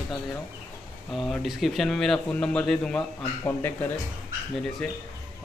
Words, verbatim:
बता दे रहा हूँ, डिस्क्रिप्शन में मेरा फ़ोन नंबर दे दूँगा, आप कांटेक्ट करें मेरे से।